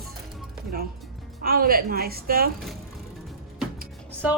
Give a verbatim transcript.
you know, all of that nice stuff. So